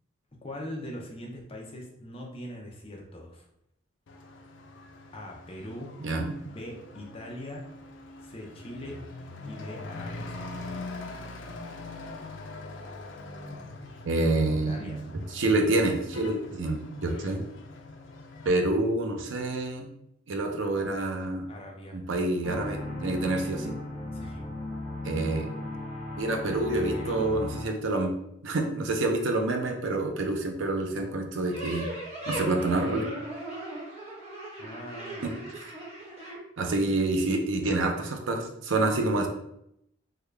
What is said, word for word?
¿Cuál de los siguientes países no tiene desiertos? A, Perú, Ya. B, Italia, C, Chile y D, Arabia Eh, Saudita. Italia. Chile tiene, Chile tiene, yo sé. Perú, no sé. El otro era Arabia. un país árabe, tiene que tener sí o sí. Sí. Eh, Ir a Perú, yo he visto, no sé si has visto los, no sé si has visto los memes, pero Perú siempre lo relacionan con esto de que no se plantan árboles. Ah, Así que, y, si- y tiene hartas, hartas zonas así como